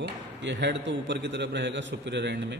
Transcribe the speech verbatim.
ये हेड तो ऊपर की तरफ रहेगा सुपीरियर एंड में,